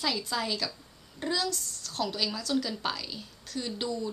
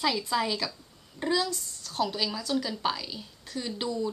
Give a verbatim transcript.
ใส่ใจกับเรื่องของตัวเองมากจนเกินไปคือดู